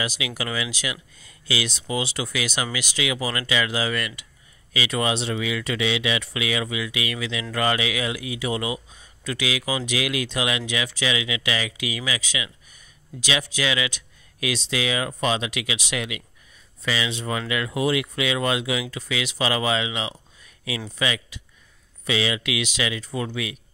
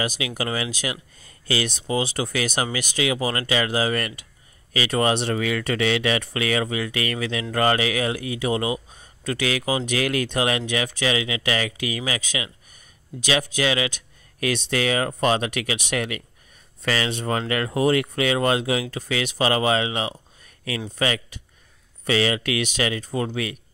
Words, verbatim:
wrestling convention. He is supposed to face a mystery opponent at the event. It was revealed today that Flair will team with Andrade El Idolo to take on Jay Lethal and Jeff Jarrett in a tag team action. Jeff Jarrett is there for the ticket selling. Fans wondered who Ric Flair was going to face for a while now. In fact, Flair teased that it would be